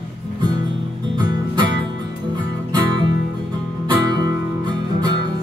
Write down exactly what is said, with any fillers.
(no speech)